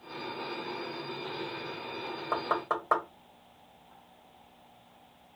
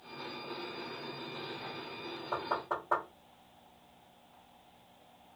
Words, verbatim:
(no speech)